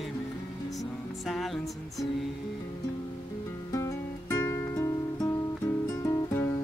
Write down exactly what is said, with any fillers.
On silence and tears.